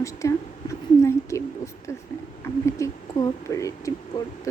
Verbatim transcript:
মানুষটা আপনাকে বুঝতেছে, আপনাকে কোঅপারেটিভ করতে